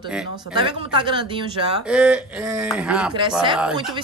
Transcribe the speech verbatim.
É, Nossa, tá é, vendo como tá grandinho já? É, é, rapaz. Ele cresce muito.